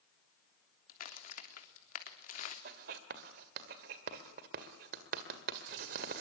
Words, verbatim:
(no speech)